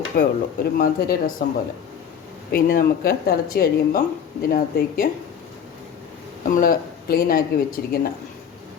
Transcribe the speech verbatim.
ഉപ്പേ ഉള്ളൂ, ഒരു മധുര രസം പോലെ. പിന്നെ നമുക്ക് തിളച്ച് കഴിയുമ്പം ഇതിനകത്തേക്ക് നമ്മൾ ക്ലീനാക്കി വെച്ചിരിക്കുന്ന